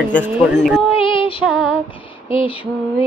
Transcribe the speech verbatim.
Adjust করে নিন।